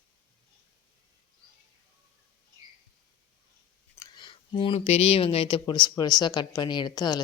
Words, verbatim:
மூணு பெரிய வெங்காயத்தை பொடுசு பொடுசாக கட் பண்ணி எடுத்து அதில்